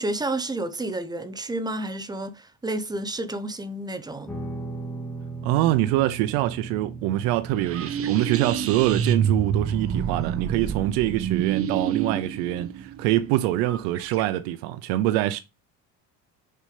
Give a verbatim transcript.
学校是有自己的园区吗？还是说类似市中心那种？哦，你说的学校，其实我们学校特别有意思。我们的学校所有的建筑物都是一体化的，你可以从这一个学院到另外一个学院，可以不走任何室外的地方，全部在室